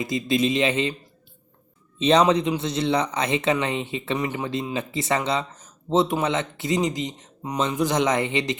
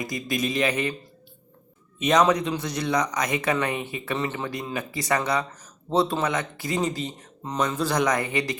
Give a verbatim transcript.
माहिती दिलेली आहे। यामध्ये तुमचा जिल्हा आहे का नाही हे कमेंटमध्ये नक्की सांगा व तुम्हाला किती निधी मंजूर झाला आहे हे देखील